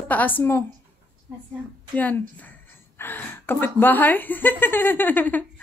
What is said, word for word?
Taas mo. Yan. Kapitbahay.